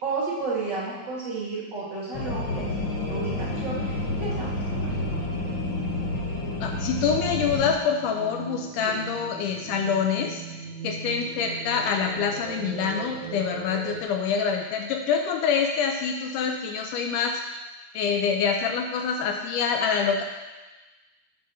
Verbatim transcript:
o si podíamos conseguir otro salón en segunda ubicación que sea más económico. Ah, si tú me ayudas, por favor, buscando eh, salones que estén cerca a la Plaza de Milano, de verdad yo te lo voy a agradecer. Yo, yo encontré este así, tú sabes que yo soy más eh, de, de hacer las cosas así a, a la loca